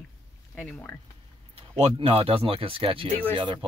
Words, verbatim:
anymore. Well, no, it doesn't look as sketchy they as was, the other place.